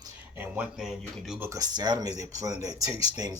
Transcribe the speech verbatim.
And one thing you can do, because Saturn is a planet that takes things